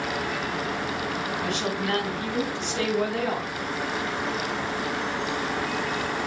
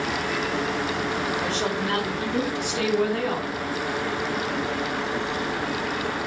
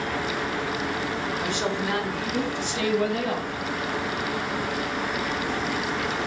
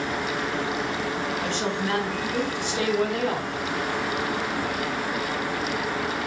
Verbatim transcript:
I shall command the people to stay where they are.